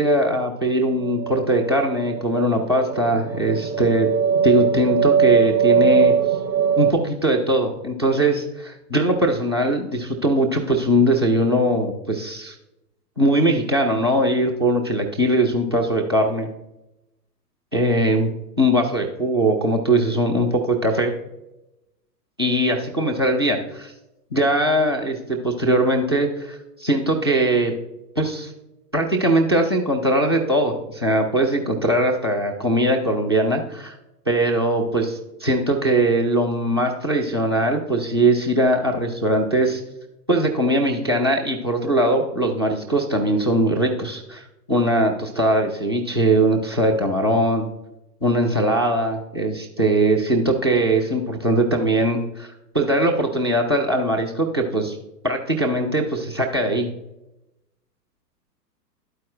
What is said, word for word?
a pedir un corte de carne, comer una pasta, este, digo, siento que tiene un poquito de todo. Entonces, yo en lo personal disfruto mucho pues un desayuno pues muy mexicano, ¿no? Ir por unos chilaquiles, un pedazo de carne, eh, un vaso de jugo, como tú dices, un, un poco de café y así comenzar el día. Ya este, posteriormente siento que pues prácticamente vas a encontrar de todo, o sea, puedes encontrar hasta comida colombiana, pero pues siento que lo más tradicional pues sí es ir a, a restaurantes pues de comida mexicana y por otro lado los mariscos también son muy ricos. Una tostada de ceviche, una tostada de camarón, una ensalada, este, siento que es importante también pues darle la oportunidad al, al marisco que pues prácticamente pues se saca de ahí.